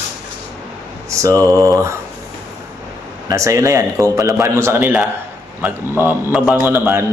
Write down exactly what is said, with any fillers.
So nasa iyo na yan. Kung palaban mo sa kanila, mag, mabango naman,